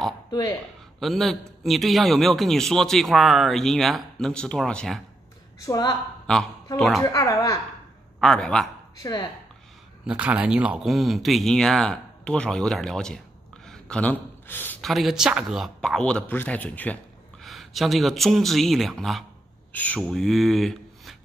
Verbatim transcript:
对。呃，那你对象有没有跟你说这块银元能值多少钱？说了啊，他说值二百万。二百万。是的。那看来你老公对银元多少有点了解，可能他这个价格把握的不是太准确。像这个中质一两呢，属于